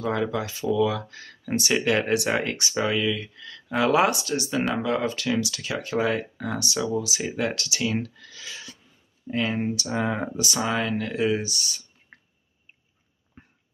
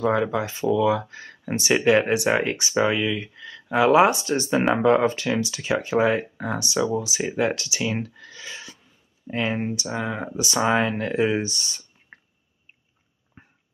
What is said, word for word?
divided by four and set that as our x value. Uh, last is the number of terms to calculate, uh, so we'll set that to ten. And uh, the sign is